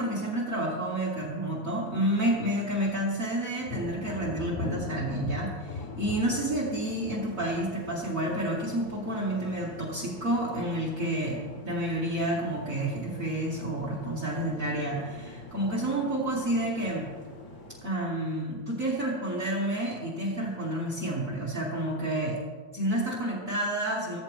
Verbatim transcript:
porque siempre he trabajado medio que remoto, me, medio que me cansé de tener que rendirle cuentas a alguien ya. Y no sé si a ti en tu país te pasa igual, pero aquí es un poco un ambiente medio tóxico en el que la mayoría como que jefes o responsables del área como que son un poco así de que um, tú tienes que responderme y tienes que responderme siempre. O sea, como que si no estás conectada, si no